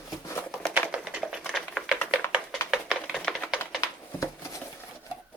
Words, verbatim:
(no speech)